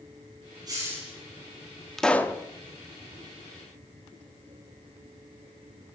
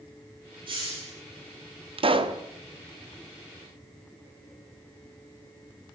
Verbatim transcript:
(no speech)